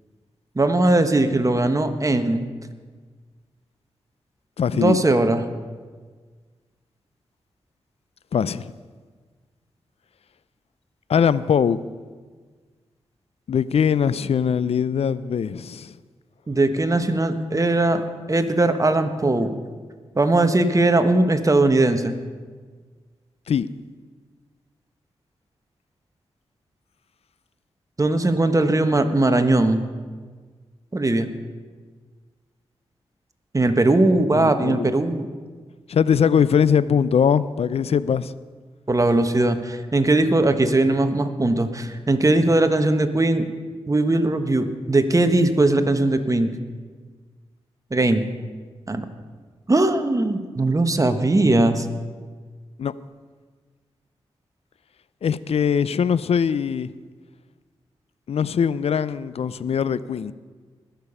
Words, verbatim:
Vamos a decir que lo ganó en Facilito. doce horas. Fácil. Alan Poe, ¿de qué nacionalidad es? ¿De qué nacional era Edgar Allan Poe? Vamos a decir que era un estadounidense. Sí. ¿Dónde se encuentra el río Mar- Marañón? Bolivia. En el Perú, papi, en el Perú. Ya te saco diferencia de puntos, ¿no? Para que sepas. Por la velocidad. ¿En qué disco? Aquí se vienen más, más puntos. ¿En qué disco de la canción de Queen We Will Rock You? ¿De qué disco es la canción de Queen? The Game. Ah, no. ¡Ah! No lo sabías. No. Es que yo no soy. No soy un gran consumidor de Queen.